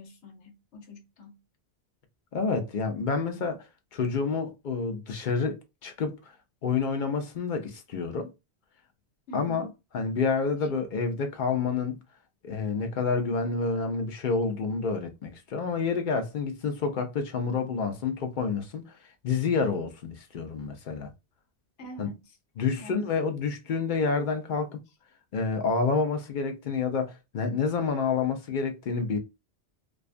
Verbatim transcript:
Hani o çocuktan. Evet, yani ben mesela çocuğumu e, dışarı çıkıp oyun oynamasını da istiyorum. Hı hı. Ama hani bir yerde de böyle evde kalmanın e, ne kadar güvenli ve önemli bir şey olduğunu da öğretmek istiyorum. Ama yeri gelsin gitsin sokakta çamura bulansın, top oynasın, dizi yara olsun istiyorum mesela. Hani Evet. düşsün ve Evet. o düştüğünde yerden kalkıp e, ağlamaması gerektiğini ya da ne, ne zaman ağlaması gerektiğini bir